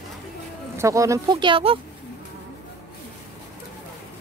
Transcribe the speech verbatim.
저거는 포기하고?